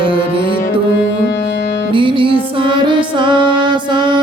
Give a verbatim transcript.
रे तू नी नी सा रे सा सा